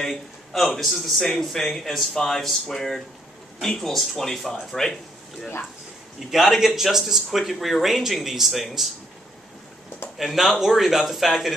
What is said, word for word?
say, oh, this is the same thing as five squared equals twenty-five, right? Yeah. yeah. You got to get just as quick at rearranging these things and not worry about the fact that